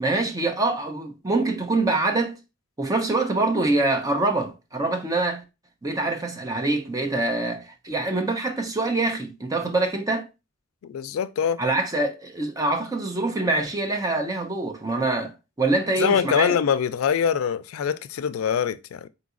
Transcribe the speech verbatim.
ماشي، هي اه ممكن تكون بعدد، وفي نفس الوقت برضه هي قربت قربت ان انا بقيت عارف اسال عليك، بقيت آه، يعني من باب حتى السؤال يا اخي، انت واخد بالك انت. بالظبط اه. على عكس اعتقد الظروف المعيشيه لها لها دور، ما انا ولا انت ايه مش الزمن كمان معايا؟ لما بيتغير في حاجات كتير اتغيرت يعني.